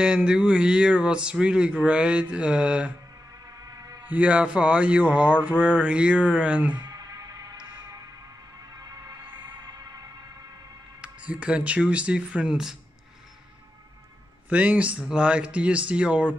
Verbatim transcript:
can do here what's really great, uh, you have all your hardware here, and you can choose different things like D S D over